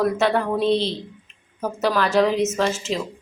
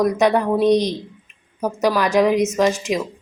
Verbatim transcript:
बोलता धावून येईल. फक्त माझ्यावर विश्वास ठेव.